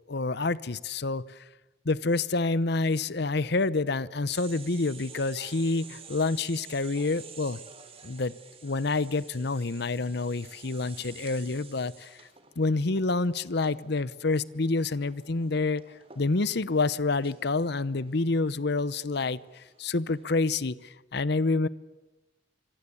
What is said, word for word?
or artist. So the first time I, s- I heard it and, and saw the video, because he launched his career, well, that when I get to know him, I don't know if he launched it earlier, but when he launched like the first videos and everything, there the music was radical and the videos were also like super crazy. And I remember